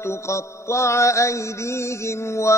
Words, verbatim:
تقطع أيديهم